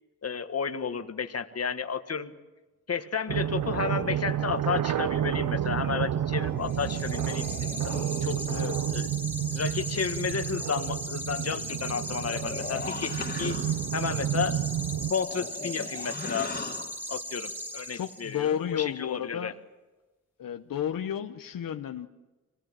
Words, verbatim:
eee, oyunum olurdu backend'de. Yani atıyorum kessem bile topu hemen backend'de atağa çıkabilmeliyim mesela. Hemen raket çevirip atağa çıkabilmeliyim istediğim zaman. Çok eee, raket çevirmede hızlanma, hızlanacağım türden antrenmanlar yaparım. Mesela bir kesilgi hemen mesela kontra spin yapayım mesela. Atıyorum. Örnek Çok veriyorum. doğru Bu yol bu arada. E, doğru yol şu yönden